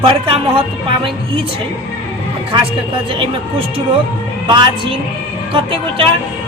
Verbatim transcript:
बड़का महत्व पाबनि ई छै, खास कऽ कऽ जे एहिमे कुष्ठ रोग, बाझिन, कते गोटा